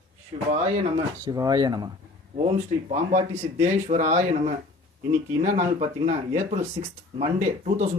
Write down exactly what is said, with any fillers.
சிவாய நம. சிவாய நம. ஓம் ஸ்ரீ பாம்பாட்டி சித்தேஸ்வராய நம. இன்னைக்கு என்ன நாள் பார்த்தீங்கன்னா April sixth Monday to thousand